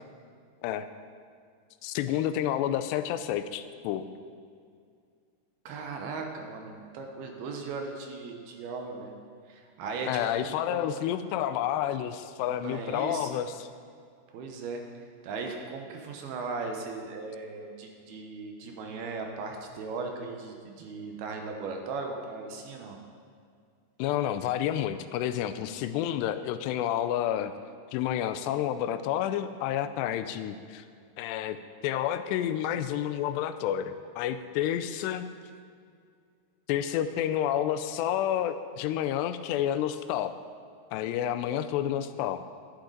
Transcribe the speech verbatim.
É. Segunda eu tenho aula das sete às sete. Tipo, Caraca, mano, muita coisa. Doze horas de, de aula, velho. Aí é é, aí difícil fora os mil trabalhos, fora mil é isso. provas. Pois é. Daí como que funciona lá? Esse, é, de, de, de manhã é a parte teórica e de, de tarde laboratório, uma parada assim, ou não? Não, não, varia muito. Por exemplo, segunda eu tenho aula de manhã só no laboratório, aí à tarde é, teórica e mais uma no laboratório. Aí terça, terça eu tenho aula só de manhã, que aí é no hospital. Aí é a manhã toda no hospital.